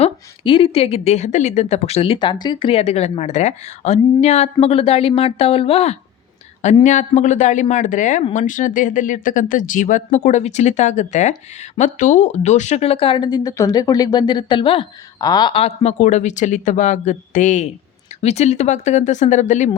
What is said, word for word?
ಈ ರೀತಿಯಾಗಿ ದೇಹದಲ್ಲಿದ್ದಂಥ ಪಕ್ಷದಲ್ಲಿ ತಾಂತ್ರಿಕ ಕ್ರಿಯಾದಿಗಳನ್ನು ಮಾಡಿದ್ರೆ ಅನ್ಯಾತ್ಮಗಳು ದಾಳಿ ಮಾಡ್ತಾವಲ್ವಾ. ಅನ್ಯಾತ್ಮಗಳು ದಾಳಿ ಮಾಡಿದ್ರೆ ಮನುಷ್ಯನ ದೇಹದಲ್ಲಿರ್ತಕ್ಕಂಥ ಜೀವಾತ್ಮ ಕೂಡ ವಿಚಲಿತ ಆಗುತ್ತೆ ಮತ್ತು ದೋಷಗಳ ಕಾರಣದಿಂದ ತೊಂದರೆಗೊಳ್ಳಿಕ್ಕೆ ಬಂದಿರುತ್ತಲ್ವ ಆ ಆತ್ಮ ಕೂಡ ವಿಚಲಿತವಾಗುತ್ತೆ. ವಿಚಲಿತವಾಗ್ತಕ್ಕಂಥ ಸಂದರ್ಭದಲ್ಲಿ